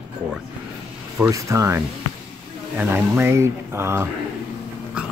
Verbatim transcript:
or first time. And I made uh,